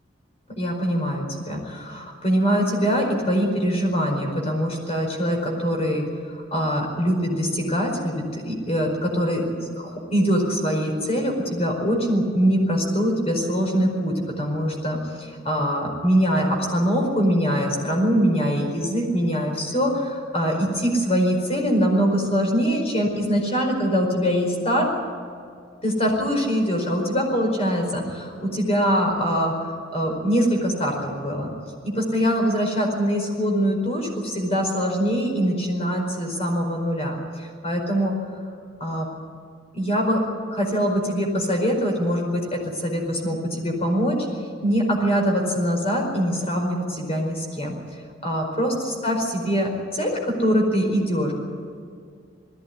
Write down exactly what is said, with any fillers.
Я понимаю тебя. Понимаю тебя и твои переживания, потому что человек, который, а, любит достигать, любит, и, э, который с хо идёт к своей цели, у тебя очень непростой, у тебя сложный путь, потому что, а, меняя обстановку, меняя страну, меняя язык, меняя всё, а, идти к своей цели намного сложнее, чем изначально, когда у тебя есть старт. Ты стартуешь и идёшь, а у тебя получается, у тебя, а, а, несколько стартов было. И постоянно возвращаться на исходную точку всегда сложнее и начинать с самого нуля. Поэтому, а, я бы хотела бы тебе посоветовать, может быть, этот совет бы смог бы тебе помочь, не оглядываться назад и не сравнивать себя ни с кем. А, просто ставь себе цель, к которой ты идёшь.